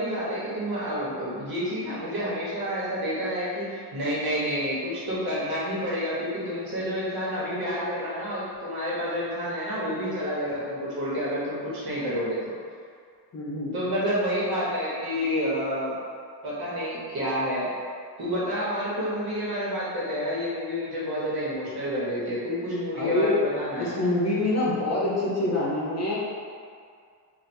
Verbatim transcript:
मुझे आता है कि तुम अ, ये चीज़ ना मुझे हमेशा ऐसा देखा गया है कि नहीं, नहीं, नहीं, कुछ तो करना ही पड़ेगा क्योंकि तुमसे जो इंसान अभी प्यार कर रहा है ना और तुम्हारे पास जो इंसान है ना वो भी चला जाएगा तुमको छोड़ के अगर तुम कुछ नहीं करोगे तो। हुँ, हुँ। तो मतलब वही बात है कि अ, पता नहीं क्या है। तू बता और कोई मूवी के बारे में बात करते हैं यार, ये मूवी मुझे बहुत ज़्यादा इमोशनल कर देती है। तू कुछ मूवी के अरे! बारे में बता ना इस यार। मूवी में ना बहुत अच्छे-अच्छे गाने हैं।